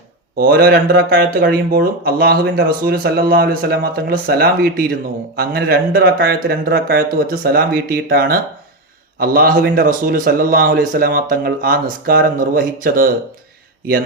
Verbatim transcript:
ഓരോ രണ്ട് റക്അത്ത് കഴിയുമ്പോഴും അള്ളാഹുവിന്റെ റസൂൽ സല്ലല്ലാഹു അലൈഹി വസല്ലം തങ്ങൾ സലാം വീട്ടിയിരുന്നു. അങ്ങനെ രണ്ട് റക്അത്ത് രണ്ട് റക്അത്ത് വെച്ച് സലാം വീട്ടിയിട്ടാണ് അള്ളാഹുവിന്റെ റസൂൽ സല്ലല്ലാഹു അലൈഹി വസല്ലം തങ്ങൾ ആ നിസ്കാരം നിർവഹിച്ചത്.